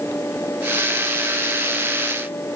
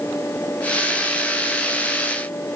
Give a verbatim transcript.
(no speech)